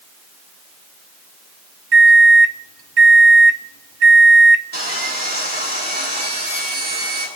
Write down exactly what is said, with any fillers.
(no speech)